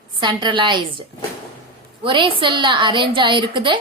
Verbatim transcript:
Centralised. ஒரே செல்ல arrange ஆயிருக்குது.